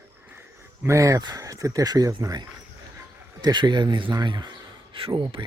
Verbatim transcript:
Меф, це те, що я знаю. Те, що я не знаю. Шопи.